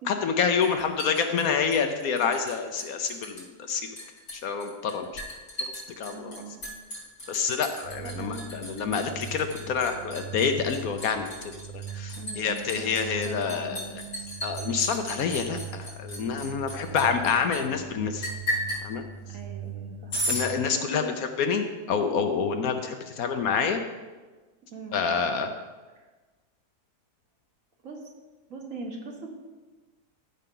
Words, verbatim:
حتى ما جه يوم الحمد لله جت منها هي قالت لي انا عايزه اسيب اسيبك عشان انا مضطر امشي. اتكل على الله. بس لا يعني لما لما قالت لي كده كنت انا اتضايقت، قلبي وجعني. هي بت... هي هي لا... مش صعبت عليا، لا انا انا بحب اعامل الناس بالمثل، فاهمه؟ ان الناس كلها بتحبني او او او انها بتحب تتعامل معايا. ف بص بص هي مش قصة